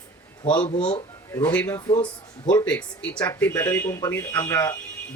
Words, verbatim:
Volvo, Rahima froze, ভোল্টেক্স এই চারটি battery কোম্পানির আমরা